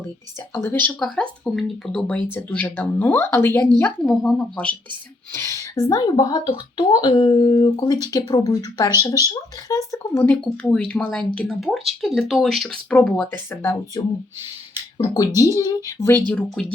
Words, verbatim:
похвалитися. Але вишивка хрестиком мені подобається дуже давно, але я ніяк не могла наважитися. Знаю, багато хто, коли тільки пробують вперше вишивати хрестиком, вони купують маленькі наборчики для того, щоб спробувати себе у цьому рукоділлі, виді рукоділля.